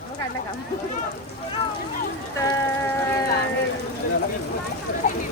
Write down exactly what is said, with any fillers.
तर